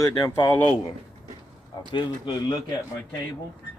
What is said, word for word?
Let them fall over. I physically look at my cable.